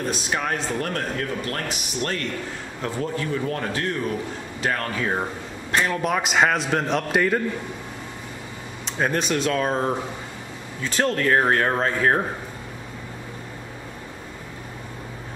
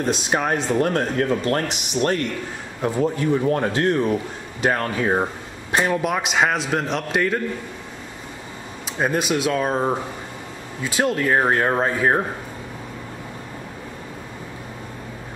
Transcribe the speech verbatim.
The sky's the limit. You have a blank slate of what you would want to do down here. Panel box has been updated, and this is our utility area right here.